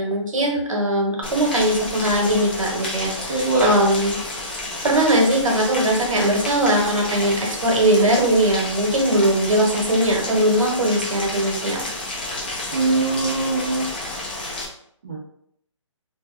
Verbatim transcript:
Mungkin, mmm, aku mau tanya satu hal lagi nih, Kak, gitu ya. Boleh boleh. Mmm, pernah nggak sih Kakak tuh ngerasa kayak bersalah karena pengen eksplor ide baru yang mungkin belum jelas hasilnya atau belum laku nih secara finansial? Mmm.